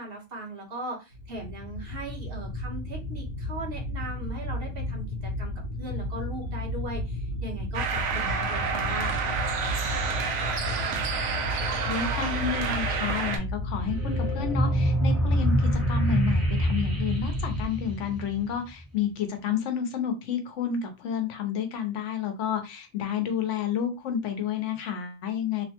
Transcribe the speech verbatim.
รับฟังแล้วก็แถมยังให้เอ่อคำเทคนิคข้อแนะนำให้เราได้ไปทำกิจกรรมกับเพื่อนแล้วก็ลูกได้ด้วยยังไงก็ขอบคุณมากเลยค่ะแล้วก็มีงานค่ะยังไงก็ขอให้คุณกับเพื่อนเนาะได้เปลี่ยนกิจกรรมใหม่ๆไปทำอย่างอื่นนอกจากการดื่มการดริงก์ก็มีกิจกรรมสนุกๆที่คุณกับเพื่อนทำด้วยกันได้แล้วก็ได้ดูแลลูกคุณไปด้วยนะคะยังไง